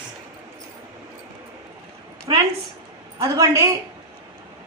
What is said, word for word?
friends అదిగోండి